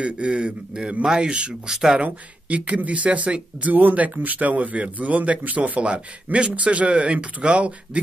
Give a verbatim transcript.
uh, mais gostaram e que me dissessem de onde é que me estão a ver, de onde é que me estão a falar. Mesmo que seja em Portugal,